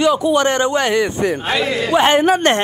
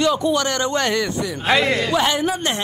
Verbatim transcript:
ku wareera waa heeseen waxayna